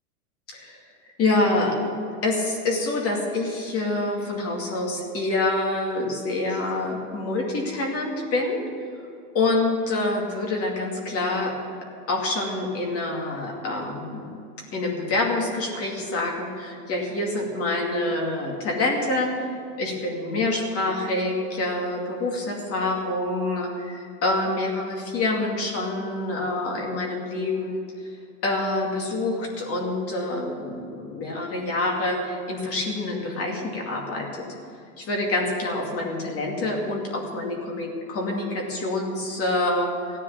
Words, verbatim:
Ja, es ist so, dass ich, äh, von Haus aus eher sehr Multitalent bin und, äh, würde da ganz klar auch schon in 'ner ähm, in 'nem Bewerbungsgespräch sagen: „Ja, hier sind meine Talente. Ich bin mehrsprachig, äh, Berufserfahrung, äh, mehrere Firmen schon, äh, in meinem Leben, äh, besucht und, ähm, mehrere Jahre in verschiedenen Bereichen gearbeitet.“ Ich würde ganz klar auf meine Talente und auf meine Kommi Kommunikations äh